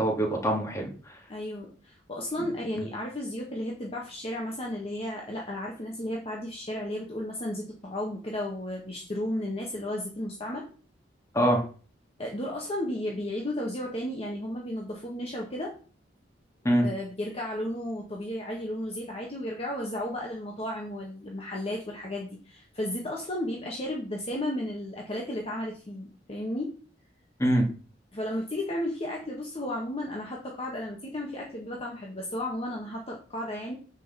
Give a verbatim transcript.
هو بيبقى طعمه حلو. أيوه، وأصلًا يعني عارف الزيوت اللي هي بتتباع في الشارع مثلًا اللي هي لأ، عارف الناس اللي هي بتعدّي في الشارع اللي هي بتقول مثلًا زيت الطعام وكده وبيشتروه من الناس اللي هو الزيت المستعمل؟ آه. آآ دول أصلًا بي بيعيدوا توزيعه تاني، يعني هم بينضّفوه بنشا وكده، إمم. آآ بيرجع لونه طبيعي عادي، لونه زيت عادي ويرجعوا يوزّعوه بقى للمطاعم والمحلات والحاجات دي، فالزيت أصلًا بيبقى شارب دسامة من الأكلات اللي اتعملت فيه، فاهمني؟ إمم. فلمّا بتيجي تعمل فيه أكل بُص هو عمومًا أنا حاطة قاعدة لمّا تيجي تعمل فيه أكل بيبقى طعمه حلو، بس هو عمومًا أنا حاطة قاعدة يعني